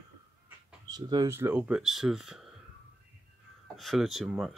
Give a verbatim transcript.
So those little bits of filleting wax